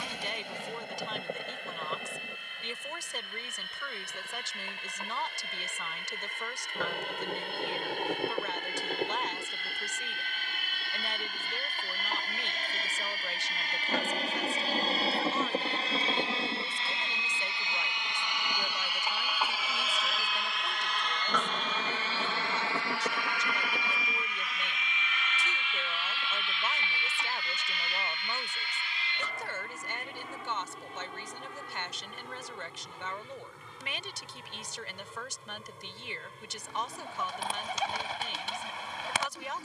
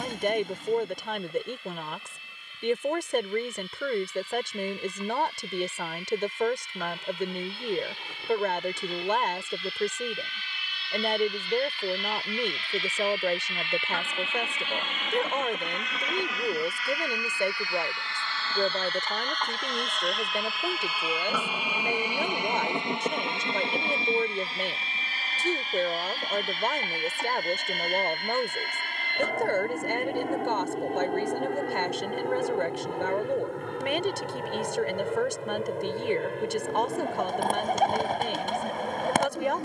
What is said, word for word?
one day before the time of the equinox, the aforesaid reason proves that such moon is not to be assigned to the first month of the new year, but rather to the last of the preceding, and that it is therefore not meet for the celebration of the Paschal festival. There are, then, three rules given in the sacred writings, whereby the time of keeping Easter has been appointed for us, and in no wise been changed by any authority of man, two whereof are divinely established in the law of Moses. The third is added in the Gospel by reason of the passion and resurrection of our Lord. Commanded to keep Easter in the first month of the year, which is also called the month of new things, because we ought